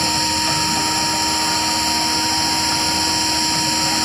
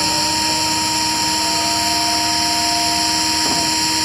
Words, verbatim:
(no speech)